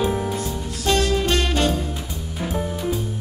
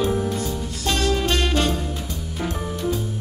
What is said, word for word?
(no speech)